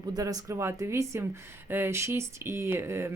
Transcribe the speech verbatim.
буде розкривати вісім, шість і